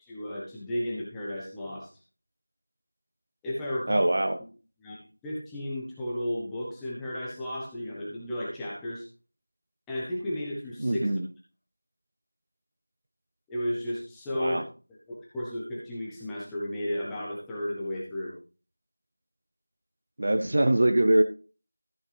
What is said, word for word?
to uh, to dig into Paradise Lost. If I recall, oh wow, around fifteen total books in Paradise Lost. You know, they're, they're like chapters, and I think we made it through six mm-hmm. of them. It was just so. Wow. Over the course of a fifteen-week semester, we made it about a third of the way through. That sounds like a very